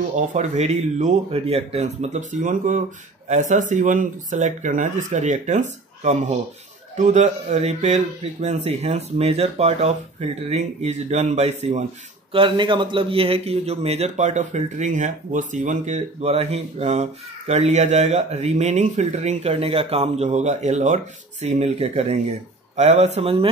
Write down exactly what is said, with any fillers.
Offer very low reactance, मतलब सी one को ऐसा सी वन सेलेक्ट करना है जिसका रिएक्टेंस कम हो। To the repel frequency hence major part of filtering is done by C one. करने का मतलब ये है कि जो मेजर पार्ट ऑफ फिल्टरिंग है वो सी वन के द्वारा ही आ, कर लिया जाएगा। रिमेनिंग फिल्टरिंग करने का काम जो होगा एल और सी मिल के करेंगे। आया बात समझ में?